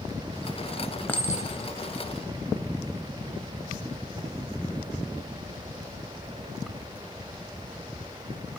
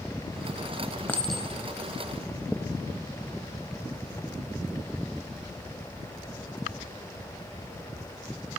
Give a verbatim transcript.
(no speech)